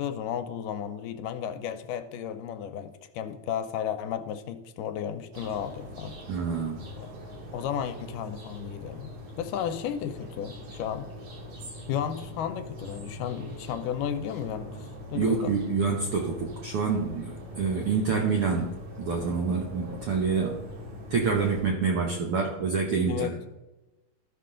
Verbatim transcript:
Ronaldo zamanları iyiydi. Ben ga- gerçek hayatta gördüm onları. Ben küçükken bir Galatasaray Real Madrid maçına gitmiştim. Orada görmüştüm Ronaldo'yu falan. Hmm. O zamanki hali falan iyiydi. Mesela şey de kötü şu an. Juventus falan da kötü bence. Şu an şampiyonluğa gidiyor mu Juventus? Ne Yok, durumda? Ju- Juventus da kopuk. Şu an e, Inter Milan zaten onlar İtalya'ya tekrardan hükmetmeye başladılar. Özellikle Inter. Evet.